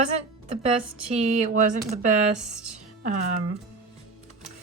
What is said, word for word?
Wasn't the best tea. It wasn't the best. Um,